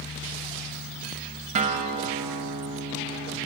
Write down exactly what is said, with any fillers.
(no speech)